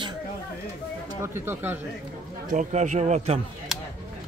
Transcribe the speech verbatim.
Što ti to kaže? To kaže ova tam.